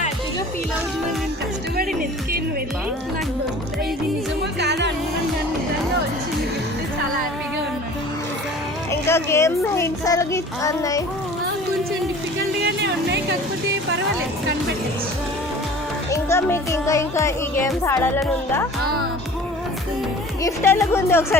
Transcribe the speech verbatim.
హ్యాపీగా ఫీల్ అవుతున్నాను. నేను కష్టపడి నెత్తికేను వెళ్ళి నాకు దొరుకుతాయి. ఇది నిజమో కాదు అనుకున్నాను, కానీ నిజంగా వచ్చింది గిఫ్ట్. చాలా హ్యాపీగా ఉన్నాను. ఇంకా గేమ్ హింట్స్ ఉన్నాయి, కొంచెం డిఫికల్ట్గానే ఉన్నాయి, కాకపోతే పర్వాలేదు కనిపెట్టచ్చు. ఇంకా మీకు ఇంకా ఇంకా ఈ గేమ్స్ ఆడాలని ఉందా? గిఫ్ట్ ఎలాగుంది ఒకసారి